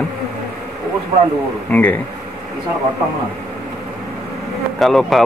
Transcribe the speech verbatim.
Fokus pelan dulu. Nggih. Bisa potong lah. Kalau bawah